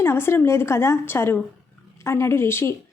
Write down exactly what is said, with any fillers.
అవసరం లేదు కదా చారు అన్నాడు రిషి.